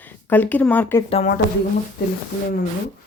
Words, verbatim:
Kalikiri market టమాటా దిగుమతి తెలుసుకునే ముందు